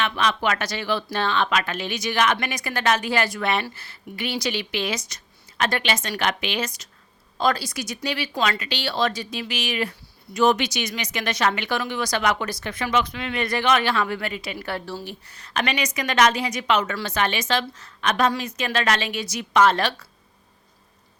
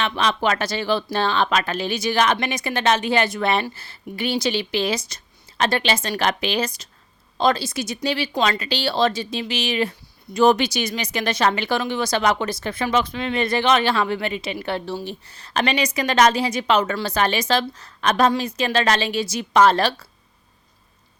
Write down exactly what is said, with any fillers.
आप आपको आटा चाहिएगा उतना आप आटा ले लीजिएगा। अब मैंने इसके अंदर डाल दी है अजवाइन, ग्रीन चिली पेस्ट, अदरक लहसुन का पेस्ट, और इसकी जितनी भी क्वांटिटी और जितनी भी जो भी चीज़ मैं इसके अंदर शामिल करूँगी वो सब आपको डिस्क्रिप्शन बॉक्स में मिल जाएगा और यहाँ भी मैं रिटर्न कर दूँगी। अब मैंने इसके अंदर डाल दिए हैं जी पाउडर मसाले सब। अब हम इसके अंदर डालेंगे जी पालक,